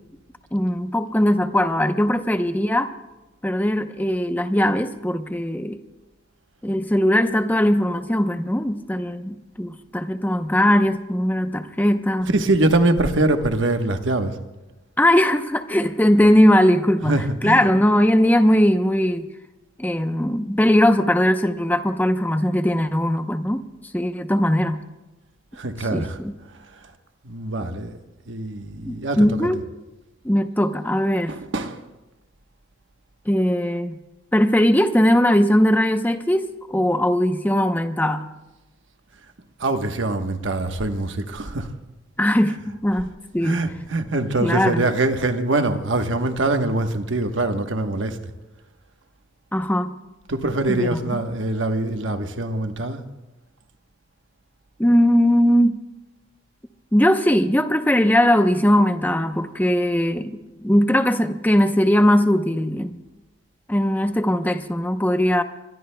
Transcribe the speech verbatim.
Un poco en desacuerdo. A ver, yo preferiría perder eh, las llaves porque el celular está toda la información, pues, ¿no? Están tus tarjetas bancarias, tu número de tarjeta. Sí, sí, yo también prefiero perder las llaves. Ay, te entendí mal, disculpa. Claro, no, hoy en día es muy, muy eh, peligroso perder el celular con toda la información que tiene uno, pues, ¿no? Sí, de todas maneras. Sí, Claro. sí. Vale. Y ya te toca a ti. Ujú. Me toca, a ver. eh, ¿preferirías tener una visión de rayos X o audición aumentada? Audición aumentada, soy músico. Ay, ah, sí, Entonces sería, claro. ge- gen- bueno, audición aumentada en el buen sentido, claro, no que me moleste. Ajá, ¿Tú preferirías ya. la, eh, la vi- la visión aumentada? Mm, yo sí, yo preferiría la audición aumentada porque creo que, se- que me sería más útil en este contexto, ¿no? Podría